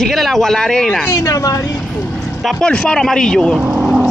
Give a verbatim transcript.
Si quiere el agua, la arena. Arena, marico. Tapó el faro amarillo, güey.